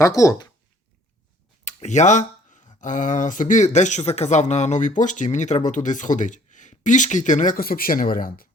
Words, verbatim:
Так от, я е, собі дещо заказав на новій пошті, і мені треба туди сходити. Пішки йти, ну якось взагалі не варіант.